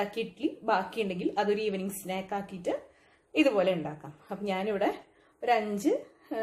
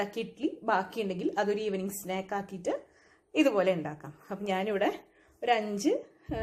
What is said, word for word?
ഇഡ്ഡലി ബാക്കിയുണ്ടെങ്കിൽ അതൊരു evening snack ആക്കിയിട്ട് ഇതുപോലെ ഉണ്ടാക്കാം. അപ്പം ഞാനിവിടെ ഒരു അഞ്ച്